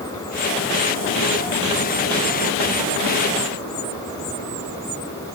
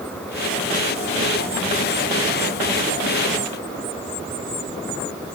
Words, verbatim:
(no speech)